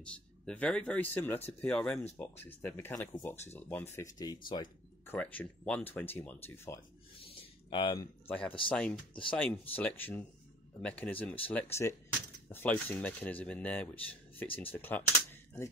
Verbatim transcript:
They're very, very similar to P R M's boxes. They're mechanical boxes, like one fifty, sorry, correction, one twenty and one twenty-five. Um, they have the same the same selection mechanism which selects it, the floating mechanism in there which fits into the clutch, and they